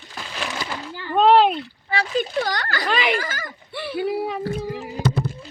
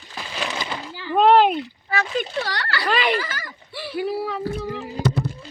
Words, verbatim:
Hoy! Bakit ko ah? Hoy! Ginuha mo.